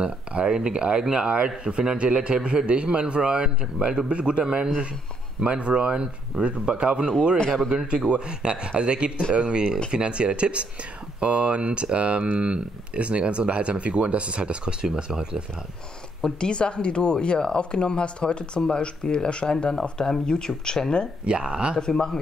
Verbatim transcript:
Eigentlich eigene Art finanzieller Tipp für dich, mein Freund, weil du bist ein guter Mensch, mein Freund. Willst du kaufen eine Uhr? Ich habe eine günstige Uhr. Nein, also der gibt irgendwie finanzielle Tipps und ähm, ist eine ganz unterhaltsame Figur und das ist halt das Kostüm, was wir heute dafür haben. Und die Sachen, die du hier aufgenommen hast, heute zum Beispiel, erscheinen dann auf deinem YouTube-Channel. Ja. Dafür machen wir